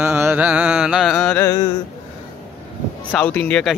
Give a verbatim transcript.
south India का